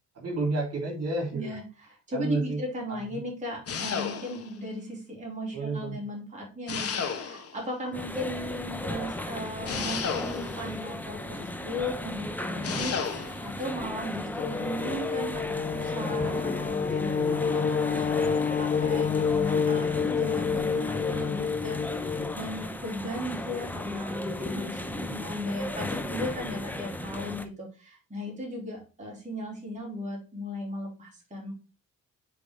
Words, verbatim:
Tapi belum yakin aja gitu, Ya, coba karena sih dipikirkan lagi nih, Kak, eee, mungkin dari sisi Boleh emosional boleh. dan manfaatnya nih. Apakah mungkin Mas, eee, memerlukan waktu khusus untuk hobi atau malah justru mementingkan keselamatan pribadi? Apakah, eee, itu menyebabkan Kakak, eee, terganggu karena harus mengadakan kegiatan ya setiap hari gitu. Nah itu juga, eee, sinyal-sinyal buat mulai melepaskan.